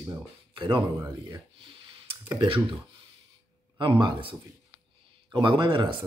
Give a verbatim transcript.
Un fenomeno quella lì, eh. Mi è piaciuto. Non male sto film. Oh, ma come verrà sta